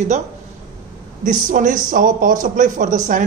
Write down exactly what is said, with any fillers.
The this one is our power supply for the sanitary